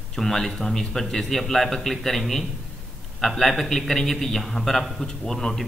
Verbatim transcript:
चौवालीस। तो हम इस पर जैसे ही अप्लाई पर क्लिक करेंगे, अप्लाई पर क्लिक करेंगे तो यहाँ पर आपको कुछ और नोटिफिकेशन